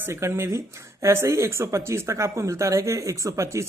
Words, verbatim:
Second में भी ऐसे ही एक सौ पच्चीस तक आपको मिलता रहेगा। एक सौ पच्चीस